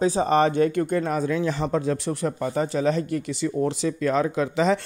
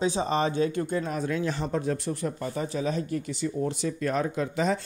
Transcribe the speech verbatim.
पैसा आ जाए, क्योंकि नाज़रीन यहाँ पर जब से उसे पता चला है कि किसी और से प्यार करता है